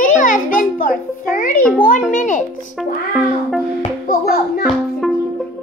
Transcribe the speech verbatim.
The video has been for thirty-one minutes. Wow. But well, not